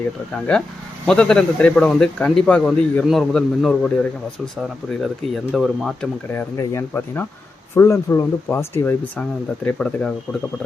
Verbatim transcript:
இருக்காங்க. மொத்தத்தில் இந்த திரைப்படம் வந்து கண்டிப்பாக வந்து இருநூறு முதல் முந்நூறு கோடி வரைக்கும் வசூல் சாதனை புரிகிறதுக்கு எந்த ஒரு மாற்றமும் கிடையாதுங்க. ஏன்னு பார்த்தீங்கன்னா ஃபுல் அண்ட் ஃபுல் வந்து பாசிட்டிவ் வைப்ஸாக இந்த திரைப்படத்துக்காக கொடுக்கப்பட்ட